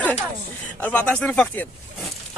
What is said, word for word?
أربعة عشر رفقتين